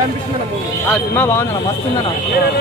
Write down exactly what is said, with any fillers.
Cinema బాగుందన్న, మస్తు ఉందన్న.